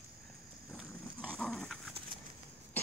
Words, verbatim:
(no speech)